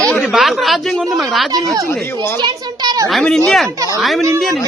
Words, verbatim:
ఇది భారత రాజ్యాంగం ఉంది, మాకు రాజ్యాంగం ఇచ్చింది. I mean Indian I mean Indian